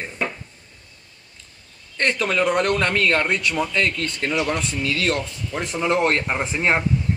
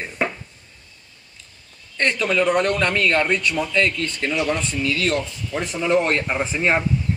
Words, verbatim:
Esto me lo regaló una amiga, Richmond X, que no lo conoce ni Dios, por eso no lo voy a reseñar.